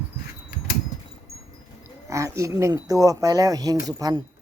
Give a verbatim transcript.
อ่ะอีกหนึ่งตัวไปแล้วเฮงสุพรรณ